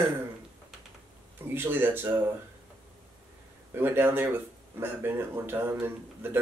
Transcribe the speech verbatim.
usually that's, uh, we went down there with Matt Bennett one time, and the